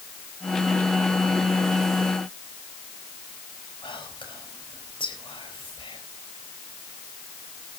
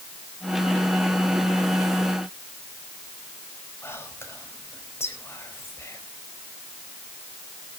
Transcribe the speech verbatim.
Welcome to our family.